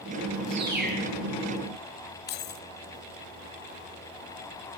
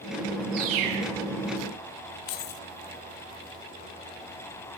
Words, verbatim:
(no speech)